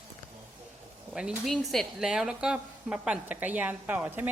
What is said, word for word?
วันนี้วิ่งเสร็จแล้วแล้วก็มาปั่นจักรยานต่อใช่ไหม